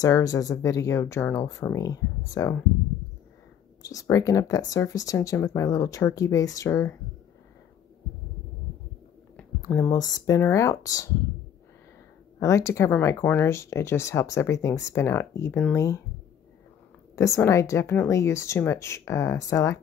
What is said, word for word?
serves as a video journal for me. So just breaking up that surface tension with my little turkey baster. And then we'll spin her out. I like to cover my corners. It just helps everything spin out evenly. This one I definitely use too much uh, shellac